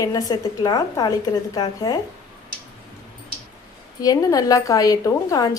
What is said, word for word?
எண்ணெய் சேர்த்துக்கலாம் தாளிக்கிறதுக்காக. எண்ணெய் நல்லா காயட்டும். காஞ்ச